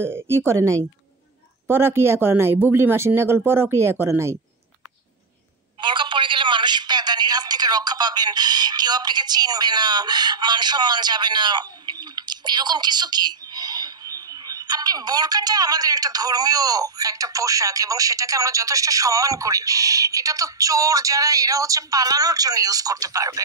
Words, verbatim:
ই করে নাই, পরকিয়া করে নাই, বুবলি মাসির নাগল পরকিয়া করে নাই। বোরকা পরে গেলে মানুষ পেদানির হাত থেকে রক্ষা পাবেন, কেউ আপনাকে চিনবে না, মান সম্মান যাবে না, এরকম কিছু কি? আপনি বোরকাটা আমাদের একটা ধর্মীয় একটা পোশাক এবং সেটাকে আমরা যথেষ্ট সম্মান করি। এটা তো চোর যারা এরা হচ্ছে পালানোর জন্য ইউজ করতে পারবে।